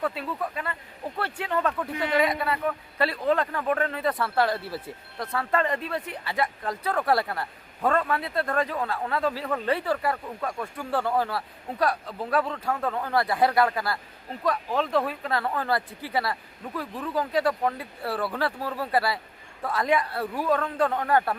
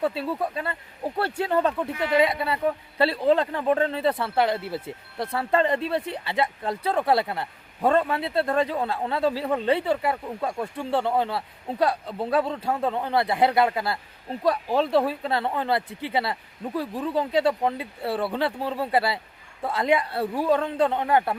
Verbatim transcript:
को तिंगु को कना उको चेन हो बाको ठिका दड़े कना को खाली ओल अकना बॉर्डर नुई तो सांताड़ आदिवासी तो सांताड़ आदिवासी आजा कल्चर ओका लेकना हरो मानते धरा जो ओना ओना दो मी हो लई दरकार को उनका कॉस्ट्यूम दो नय नवा उनका बोंगा बुरु ठाव दो नय नवा जाहेर गाड़ कना उनका ओल दो हुई कना नय नवा चिकी कना नुकु गुरु गंके दो पंडित रघुनाथ मुर्मू कना तो आलिया रू ओरंग दो नय नवा